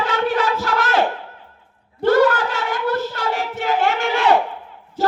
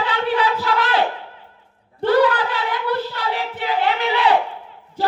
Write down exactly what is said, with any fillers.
বিধানসভায় দু হাজার একুশ সালের যে এমএলএ